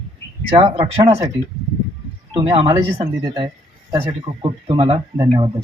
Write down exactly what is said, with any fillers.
च्या रक्षणासाठी तुम्ही आम्हाला जी संधी देत आहे त्यासाठी खूप खूप तुम्हाला धन्यवाद देतो.